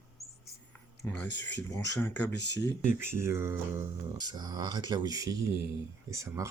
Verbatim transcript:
Voilà, il suffit de brancher un câble ici et puis euh, ça arrête la Wi-Fi et, et ça marche.